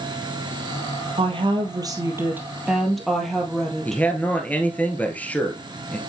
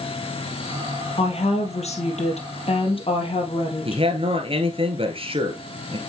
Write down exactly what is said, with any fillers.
I have received it, and I have read it. He had on anything but a shirt.